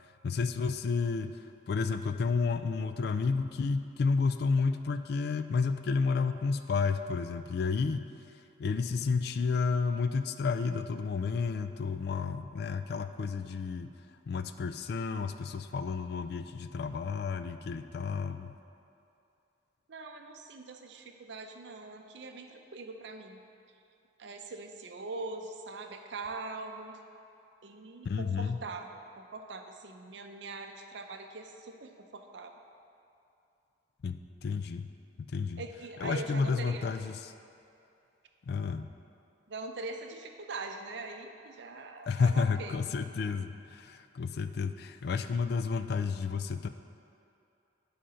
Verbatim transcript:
Não sei se você, por exemplo, eu tenho um, um outro amigo que, que não gostou muito porque, mas é porque ele morava com os pais, por exemplo. E aí ele se sentia muito distraído a todo momento, uma, né, aquela coisa de uma dispersão, as pessoas falando no ambiente de trabalho em que ele estava. Não, eu não sinto essa dificuldade, não. Aqui é bem tranquilo pra mim. É silencioso, sabe? É calmo e Uhum. confortável. Confortável, assim. Minha, minha área de trabalho aqui é super confortável. Entendi, entendi. É que Eu aí acho eu que já uma não das teria, vantagens. Ah, já não teria essa dificuldade, né? Aí já tava com ok. certeza, com certeza. Eu acho que uma das vantagens de você